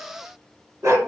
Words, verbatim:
(no speech)